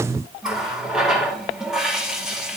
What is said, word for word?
(no speech)